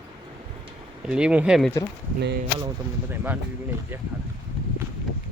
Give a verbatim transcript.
એટલે એવું હે મિત્રો. ને હાલો હું તમને બધા માંડવી વીણે દેખાડ.